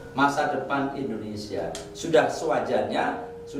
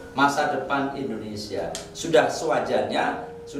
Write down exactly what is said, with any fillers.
masa depan Indonesia. Sudah sewajarnya